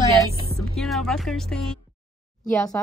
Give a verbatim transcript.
Yes, you know Rutgers thing. Yes, I